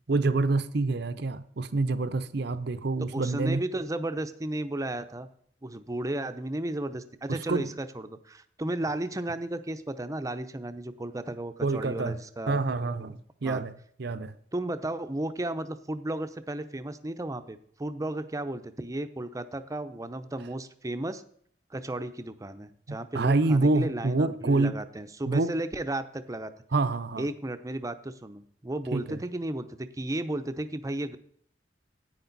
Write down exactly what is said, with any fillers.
वो जबरदस्ती गया क्या? उसने जबरदस्ती, आप देखो तो उस बंदे उसने ने। भी तो जबरदस्ती नहीं बुलाया था। उस बूढ़े आदमी ने भी जबरदस्ती, अच्छा उसको। चलो इसका छोड़ दो। तुम्हें लाली छंगानी का केस पता है ना? लाली छंगानी जो कोलकाता का वो कचौड़ी कोलकाता। वाला जिसका। हाँ हाँ हाँ हाँ, हाँ। याद है, याद है। तुम बताओ वो क्या मतलब फूड ब्लॉगर से पहले फेमस नहीं था वहां पे? फूड ब्लॉगर क्या बोलते थे, ये कोलकाता का one of the most famous कचौड़ी की दुकान है जहाँ पे लोग भाई खाने वो के लिए लाइन वो और भीड़ कोल लगाते हैं, सुबह वो। से लेके रात तक लगाते हाँ हाँ हाँ। हैं। एक मिनट मेरी बात तो सुनो। वो ठीक बोलते है। थे कि नहीं बोलते थे कि ये बोलते थे कि भाई ये